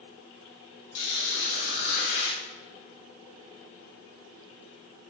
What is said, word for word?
(no speech)